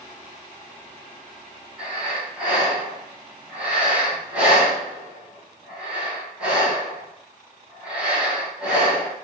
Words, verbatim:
(no speech)